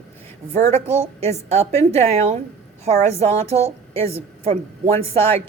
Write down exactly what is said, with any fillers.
Vertical is up and down. Horizontal is from one side